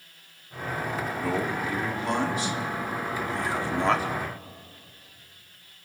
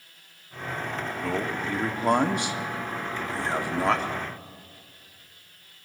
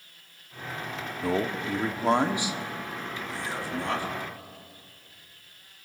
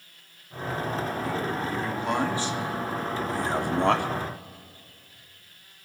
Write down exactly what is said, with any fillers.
No, he replies, I have not.